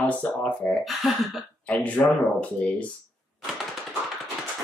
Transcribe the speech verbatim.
has to offer. And drum roll, please.